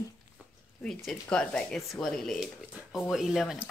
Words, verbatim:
We just got back. It's very late, over eleven.